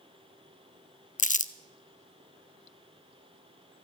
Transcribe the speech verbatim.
(no speech)